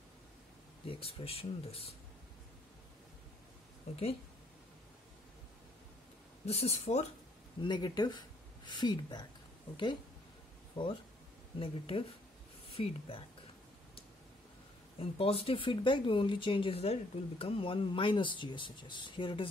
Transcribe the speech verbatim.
the expression this. Okay, this is for negative feedback. Okay, for negative feedback. In positive feedback, the only change is that it will become one minus G S H S. Here it is